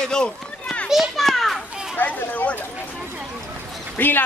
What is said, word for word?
¡Pica! ¡Pila!